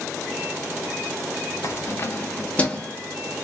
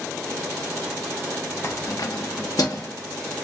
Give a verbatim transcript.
(no speech)